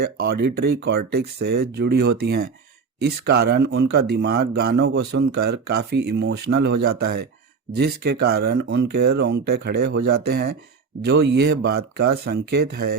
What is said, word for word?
Auditory cortex से जुड़ी होती हैं। इस कारण उनका दिमाग गानों को सुनकर काफ़ी इमोशनल हो जाता है, जिसके कारण उनके रोंगटे खड़े हो जाते हैं, जो यह बात का संकेत है